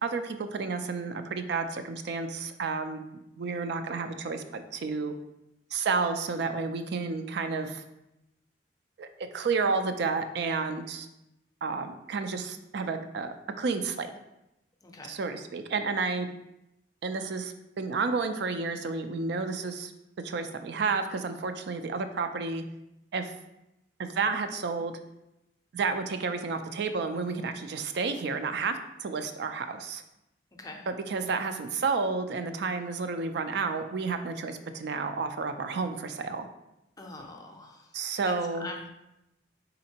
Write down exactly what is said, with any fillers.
other people putting us in a pretty bad circumstance, um, we're not going to have a choice but to sell so that way we can kind of uh, clear all the debt and um, kind of just have a, a, a clean slate, Okay. so to speak. And and I and this has been ongoing for a year, so we, we know this is the choice that we have because unfortunately the other property, if if that had sold, that would take everything off the table and when we can actually just stay here and not have to list our house. Okay. But because that hasn't sold and the time is literally run out, we have no choice but to now offer up our home for sale. Oh, that's So um